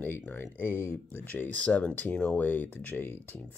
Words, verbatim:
eight nine eight, the J seventeen oh eight, the J eighteen